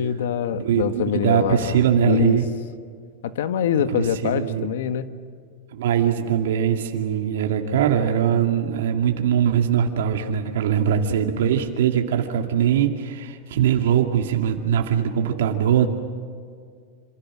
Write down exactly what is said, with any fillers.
Da, da, outra menina da Priscila, né? Ali. Até a Maísa fazia Priscila, parte também, né? A Maísa também, sim. Era, cara, era é, muito momentos nostálgicos, né? Cara, lembrar disso aí do PlayStation, o cara ficava que nem, que nem louco em cima, na frente do computador.